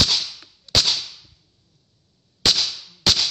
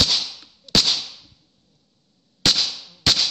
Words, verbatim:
(no speech)